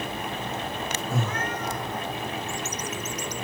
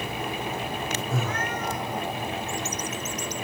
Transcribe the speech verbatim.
(no speech)